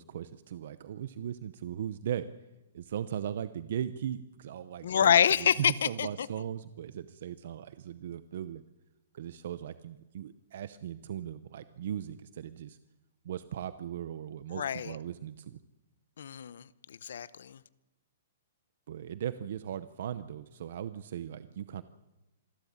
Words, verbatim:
questions too, like, oh, what you listening to? Who's that? And sometimes I like to gatekeep because I don't like right some of my songs, but it's at the same time like it's a good feeling because it shows like you you actually in tune to like music instead of just what's popular or what most right. people are listening to. Mm-hmm. Exactly. But it definitely is hard to find it though. So how would you say like you kind of